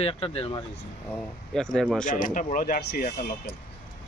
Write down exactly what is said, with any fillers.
একটা দেড় মাস হয়েছে। ও এক দেড় মাস। একটা বড় জার্সি একটা লোকাল।